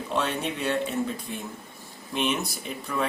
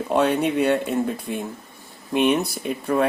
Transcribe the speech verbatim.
or anywhere in between. Means it provides